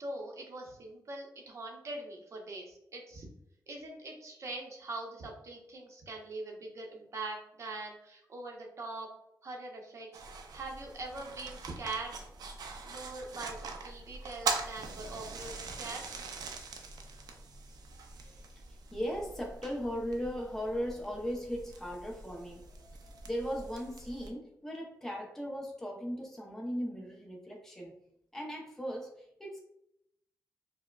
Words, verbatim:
Though it was simple, it haunted me for days. It's isn't it strange how the subtle things can leave a bigger impact than over the top horror effects? Have you ever been scared more by subtle details than for obvious scares? Yes, subtle horror horrors always hits harder for me. There was one scene where a character was talking to someone in a mirror reflection, and at first it